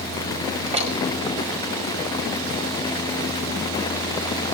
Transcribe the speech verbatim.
(no speech)